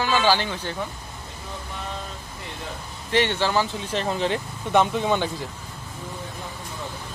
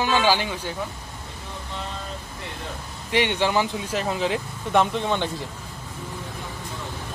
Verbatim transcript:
running হৈছে এখন তেইছ হাজাৰ মান চলিছে এখন গাড়ী তো দামটো কিমান ৰাখিছে